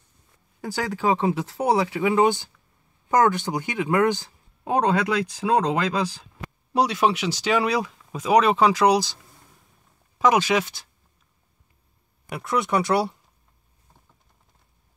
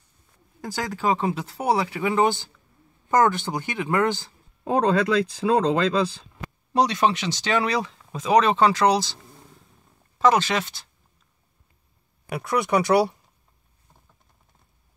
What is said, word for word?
Inside the car comes with four electric windows, power adjustable heated mirrors, auto headlights and auto wipers, multifunction steering wheel with audio controls, paddle shift and cruise control.